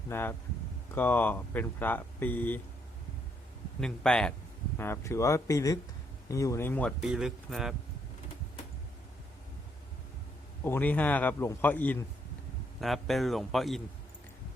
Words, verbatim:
นะครับก็เป็นพระปีหนึ่งแปดนะครับถือว่าปีลึกยังอยู่ในหมวดปีลึกนะครับองค์ที่ห้าครับหลวงพ่ออินนะครับเป็นหลวงพ่ออิน